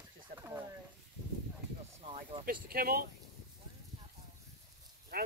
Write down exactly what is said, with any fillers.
Just a poor, uh, Mister Kimmel.